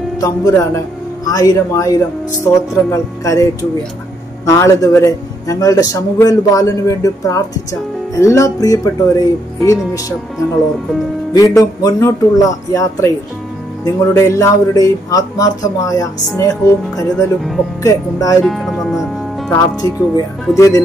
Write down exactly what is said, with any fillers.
തമ്പുരാന് ആയിരം ആയിരം സ്തോത്രങ്ങൾ കരയേറ്റുകയാണ്. നാളിതുവരെ ഞങ്ങളുടെ ശമൂവേൽ ബാലന് വേണ്ടി പ്രാർത്ഥിച്ച എല്ലാ പ്രിയപ്പെട്ടവരെയും ഈ നിമിഷം ഞങ്ങൾ ഓർക്കുന്നു. വീണ്ടും മുന്നോട്ടുള്ള യാത്രയിൽ നിങ്ങളുടെ എല്ലാവരുടെയും ആത്മാർത്ഥമായ സ്നേഹവും കരുതലും ഒക്കെ ഉണ്ടായിരിക്കണമെന്ന് പ്രാർത്ഥിക്കുകയാണ്. പുതിയ